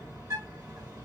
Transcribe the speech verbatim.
(no speech)